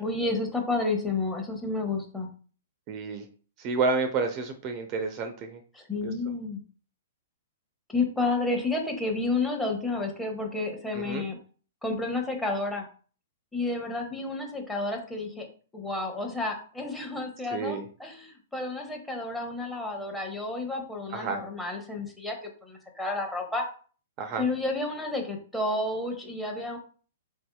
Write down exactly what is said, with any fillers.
Oye, eso está padrísimo, eso sí me gusta. Y sí, igual a mí me pareció superinteresante eso. Sí. Qué padre. Fíjate que vi unos la última vez que porque se Ujú. me compré una secadora, y de verdad vi unas secadoras que dije: "Guau", o sea, es demasiado Sí. para una secadora, una lavadora. Yo iba por una Ajá. normal, sencilla, que, pues, me secara la ropa, Ajá. pero ya había unas de que touch, y ya había